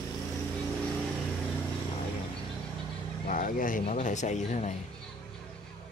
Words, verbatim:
Lại ra thì nó có thể xoay như thế này.